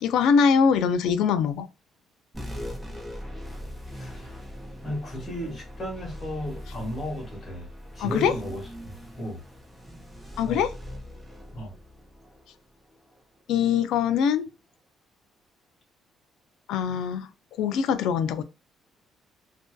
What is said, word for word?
이거 하나요? 이러면서 이것만 먹어. 아니 굳이 식당에서 안 먹어도 돼. 아, 그래? 집에서 먹을 수 있고. 아, 그래? 어. 이거는 아 고기가 들어간다고